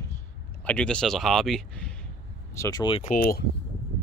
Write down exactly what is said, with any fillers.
I do this as a hobby, so it's really cool.